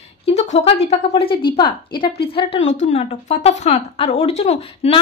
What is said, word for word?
কিন্তু খোকা দীপাকে বলে যে দীপা এটা পৃথার একটা নতুন নাটক পাতা ফাঁদ, আর ওর জন্য না